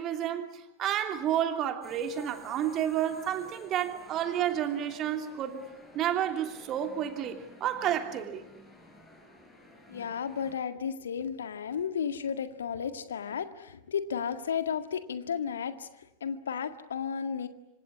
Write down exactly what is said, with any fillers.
and hold corporation accountable, something that earlier generations could never do so quickly or collectively. Yeah, but at the same time, we should acknowledge that the dark side of the internet's impact on